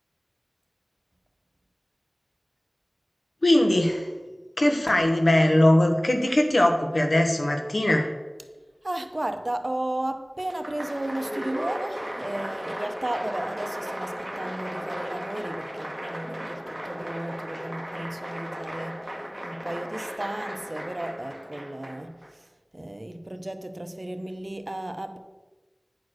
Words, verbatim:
Quindi, che fai di bello? Che- di che ti occupi adesso, Martina? Ah, guarda, ho appena preso uno studio nuovo e in realtà, vabbè, adesso stiamo aspettando di fare i lavori perché non è del tutto pronto, dobbiamo ancora insonorizzare un paio di stanze, però ecco, il, eh, il progetto è trasferirmi lì a, a